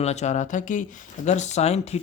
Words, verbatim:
बोलना चाह रहा था कि अगर साइन थीटा